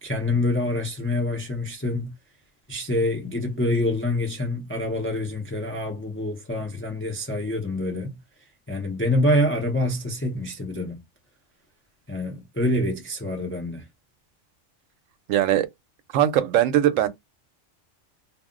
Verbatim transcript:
Kendim böyle araştırmaya başlamıştım. İşte gidip böyle yoldan geçen arabaları bizimkilere aa bu bu falan filan diye sayıyordum böyle. Yani beni bayağı araba hastası etmişti bir dönem. Yani öyle bir etkisi vardı bende. Yani kanka bende de ben